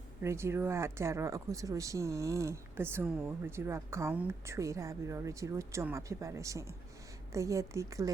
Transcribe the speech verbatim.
Regiro ကကြတော့အခုဆိုလို့ရှိရင်ပစုံကို Regiro ကခေါင်းချွေထားပြီးတော့ Regiro ကြော်မှာဖြစ်ပါတယ်ရှင်တရက်တီကလ